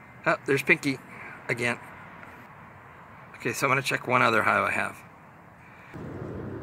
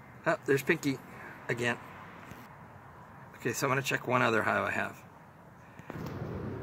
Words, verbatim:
Oh, there's Pinky again. Okay, so I'm going to check one other hive I have.